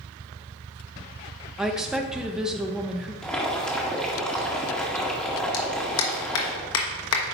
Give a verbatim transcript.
I expect you to visit a woman who...